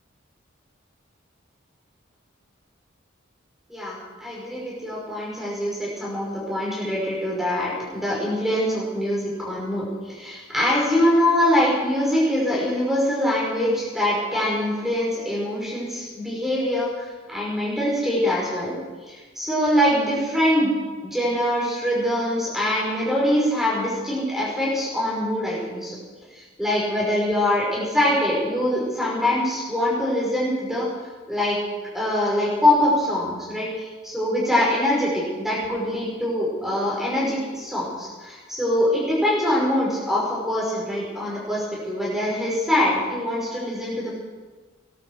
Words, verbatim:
Yeah, I agree with your points as you said some of the points related to that, the influence of music on mood. As you know, like music is a universal language that can influence emotions, behavior, and mental state as well. So, like different genres, rhythms, and melodies have distinct effects on mood, I think so. Like whether you're excited, you'll sometimes want to listen to the like uh, like pop-up songs, right? So which are energetic, that could lead to uh, energy songs. So it depends on moods of a person, right? On the perspective, whether he's sad, he wants to listen to the